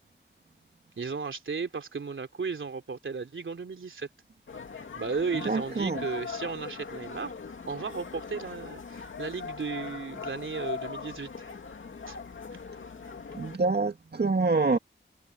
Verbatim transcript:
Ils ont acheté parce que Monaco, ils ont remporté la Ligue en deux mille dix-sept. Bah eux, ils ont dit que si on achète Neymar, on va remporter la, la Ligue de, de l'année euh, deux mille dix-huit. D'accord.